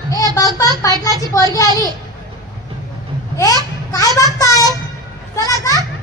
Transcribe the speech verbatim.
ए बघ बघ पाटलाची पोरगी आली. ए काय बघताय? चला जा.